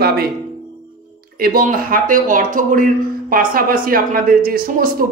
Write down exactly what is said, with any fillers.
পাবে এবং হাতে অর্থকড়ির পাশাপাশি আপনাদের যে সমস্ত